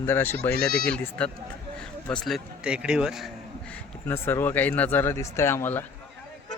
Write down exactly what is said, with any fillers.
सुंदर अशी बैल देखील दिसतात बसले टेकडीवर. इथनं सर्व काही नजारा दिसतोय आम्हाला.